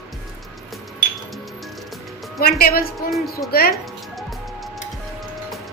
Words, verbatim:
one tablespoon sugar,